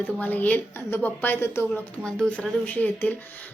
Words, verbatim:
तुम्हाला येईल. आणि जो पप्पा येतो तो ब्लॉग तुम्हाला दुसऱ्या दिवशी येतील.